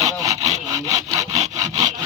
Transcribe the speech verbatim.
(no speech)